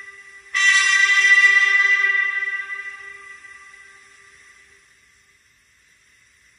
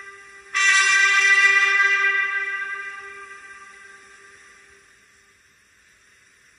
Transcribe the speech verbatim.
(no speech)